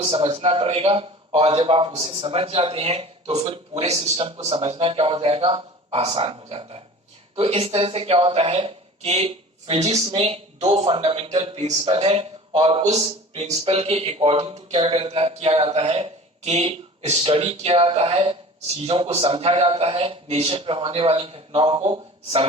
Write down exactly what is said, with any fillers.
समझना पड़ेगा, और जब आप उसे समझ जाते हैं तो फिर पूरे सिस्टम को समझना क्या हो जाएगा, आसान हो जाता है। तो इस तरह से क्या होता है कि फिजिक्स में दो फंडामेंटल प्रिंसिपल है, और उस प्रिंसिपल के अकॉर्डिंग टू क्या करता किया जाता है कि स्टडी किया जाता है, चीजों को समझा जाता है, नेचर पे होने वाली घटनाओं को समझ